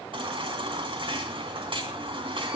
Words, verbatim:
(no speech)